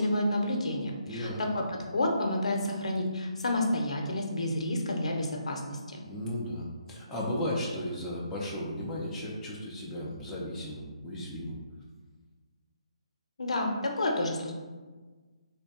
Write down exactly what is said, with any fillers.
делают наблюдение. Верно. Такой подход помогает сохранить самостоятельность без риска для безопасности. Ну да. А бывает, что из-за большого внимания человек чувствует себя зависимым, уязвимым. Да, такое тоже случается.